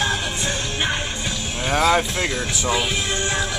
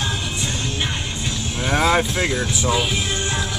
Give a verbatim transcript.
Yeah, I figured so.